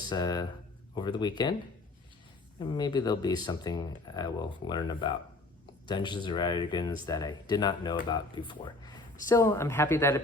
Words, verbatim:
uh, over the weekend. And maybe there'll be something I will learn about Dungeons and Dragons that I did not know about before. Still, I'm happy that it